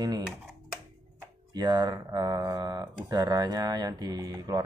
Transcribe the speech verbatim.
ini biar uh, udaranya yang dikeluarkan